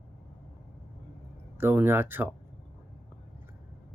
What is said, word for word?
သုံး ၆